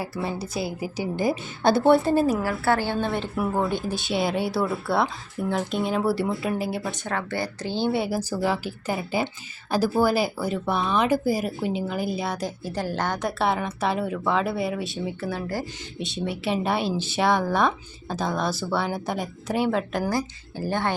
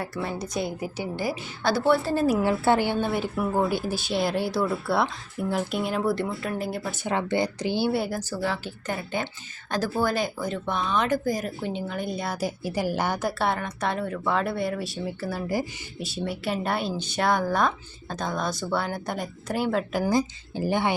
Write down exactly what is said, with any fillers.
Recommend ചെയ്തിട്ടുണ്ട്. അതുപോലെ തന്നെ നിങ്ങൾക്കറിയാവുന്നവർക്കും കൂടി ഇത് ഷെയർ ചെയ്ത് കൊടുക്കുക. നിങ്ങൾക്കിങ്ങനെ ബുദ്ധിമുട്ടുണ്ടെങ്കിൽ പക്ഷേ റബ്ബ് എത്രയും വേഗം സുഖമാക്കി തരട്ടെ. അതുപോലെ ഒരുപാട് പേർ കുഞ്ഞുങ്ങളില്ലാതെ ഇതല്ലാത്ത കാരണത്താലും ഒരുപാട് പേർ വിഷമിക്കുന്നുണ്ട്. വിഷമിക്കേണ്ട, ഇൻഷാ അല്ലാഹ് അത് അല്ലാഹു സുബ്ഹാനഹു വ തആല എത്രയും പെട്ടെന്ന് എല്ലാ